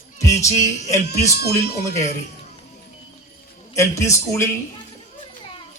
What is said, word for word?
Peechi L P സ്കൂളിൽ ഒന്ന് കയറി. എൽ പി സ്കൂളിൽ